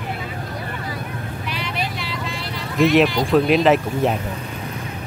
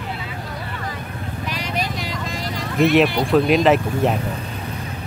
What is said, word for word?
Video của Phương đến đây cũng dài rồi.